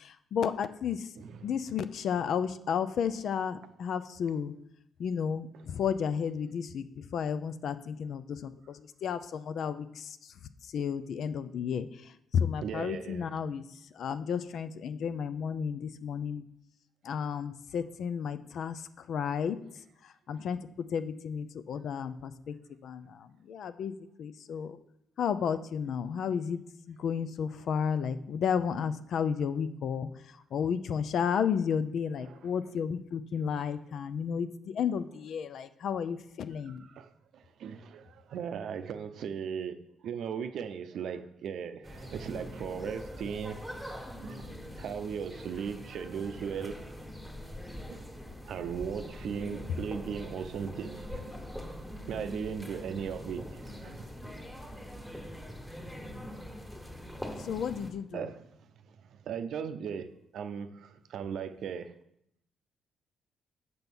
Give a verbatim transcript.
But at least this week, sha, I'll, I'll first sha have to, you know, forge ahead with this week before I even start thinking of those ones because we still have some other weeks till the end of the year. So my Yeah, yeah, priority yeah. now is I'm just trying to enjoy my morning this morning, um, setting my task right. I'm trying to put everything into order and perspective, and um, yeah, basically. So, how about you now? How is it going so far? Like, would I even ask how is your week, or or which one? Sha, how is your day? Like, what's your week looking like? And you know, it's the end of the year. Like, how are you feeling? Yeah, I can say, you know, weekend is like, uh, it's like for resting, have your sleep schedules well, and watch film, play game or something. Me, I didn't do any of it. So, what did you do? I, I just, uh, I'm, I'm like, uh,